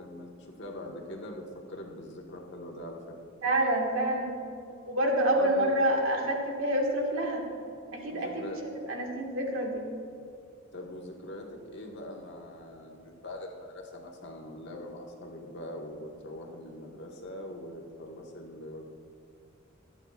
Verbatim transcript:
لما تشوفيها بعد كده بتفكرك بالذكرى الحلوة دي على فكرة. فعلا فعلا. وبرضه أول مرة أخدت فيها يصرف لها، أكيد أكيد مش وذكريات هتبقى ناسية الذكرى دي. طب وذكرياتك ايه بقى مع من بعد المدرسة مثلا واللعب مع أصحابك بقى وتروحي من المدرسة وتخلصي